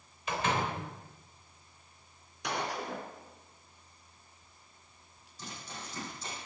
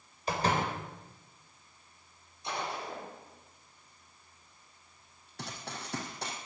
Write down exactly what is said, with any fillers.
(no speech)